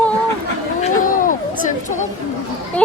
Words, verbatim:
오, 오, 쟤 쳐다보는 거.